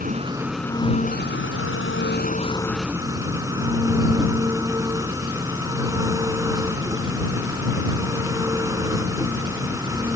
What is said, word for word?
(no speech)